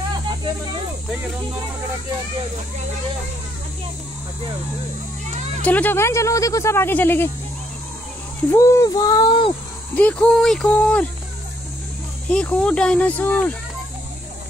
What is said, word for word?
चलो चलो बहन चलो, देखो सब आगे चले गए। वो वाओ देखो एक और एक और डायनासोर।